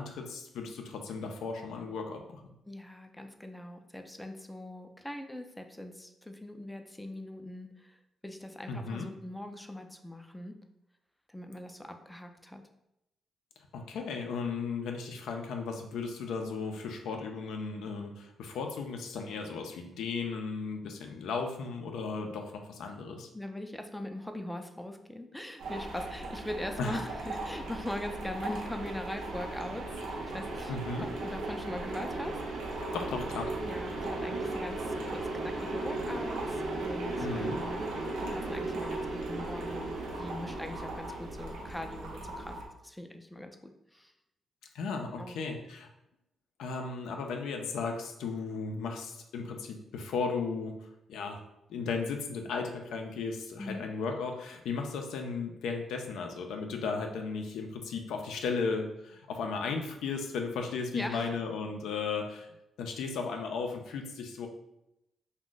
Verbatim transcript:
trittst, würdest du trotzdem davor schon mal 'n Workout machen? Ja, ganz genau. Selbst wenn's so klein ist, selbst wenn's fünf Minuten wäre, zehn Minuten, würde ich das einfach Mhm. versuchen, morgens schon mal zu machen, damit man das so abgehakt hat. Okay, und wenn ich dich fragen kann, was würdest du da so für Sportübungen, äh, bevorzugen? Ist es dann eher so was wie Dehnen, bisschen Laufen oder doch noch was anderes? Dann würde ich erst mal mit dem Hobbyhorse rausgehen. Ne, Spaß. Ich würde erst mal ich mache morgens gern meine Combined-Workouts. Ich weiß nicht, ob Mhm. du davon schon mal gehört hast? Doch, doch, klar. Ja, die sind eigentlich so ganz kurz knackige Workouts und, Mhm. ähm, die passen eigentlich immer ganz gut in den Morgen. Die mischt eigentlich auch ganz gut so Cardio mit so Kraft. Das finde ich eigentlich immer ganz gut. Ja, Genau. okay. Ähm, aber wenn du jetzt sagst, du machst im Prinzip, bevor du, ja, in deinen sitzenden Alltag reingehst, halt Mhm. ein Workout. Wie machst du das denn währenddessen? Also, damit du da halt dann nicht im Prinzip auf die Stelle auf einmal einfrierst, wenn du verstehst, wie ich Ja. meine, und, äh, dann stehst du auf einmal auf und fühlst dich so